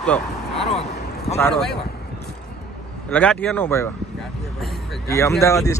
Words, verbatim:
તો સારો લગાઠિયા નો ભાઈ એ અમદાવાદી